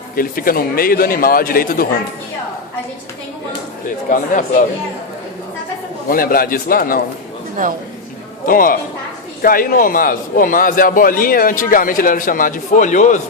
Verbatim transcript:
Ele fica no meio do animal, à direita do rumo. Aqui, ó, a gente tem um ângulo. Esse cara na minha prova. Vamos lembrar disso lá? Não. Não. Então, ó, cair no omaso. O omaso é a bolinha, antigamente ele era chamado de folhoso,